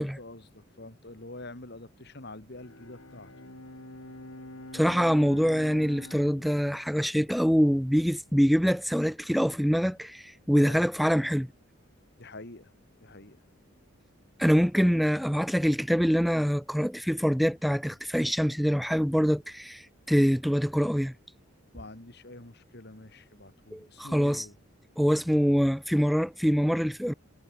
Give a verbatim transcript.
فهمت قصدك، فهمت اللي هو يعمل ادابتيشن على البيئة الجديدة بتاعته. بصراحة موضوع يعني الافتراضات ده حاجة شيقة أوي، وبيجي بيجيب لك تساؤلات كتير أوي في دماغك، ويدخلك في عالم حلو. دي حقيقة، دي حقيقة. أنا ممكن أبعت لك الكتاب اللي أنا قرأت فيه الفردية بتاعة اختفاء الشمس ده، لو حابب برضك ت- تبقى تقرأه يعني. ما عنديش اي مشكلة، ماشي ابعتهولي، اسمه ايه هو؟ خلاص. هو اسمه في مرار في ممر الفئران.